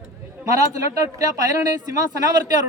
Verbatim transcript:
Maharaj लटकत्या पायराने सिंहासनावरती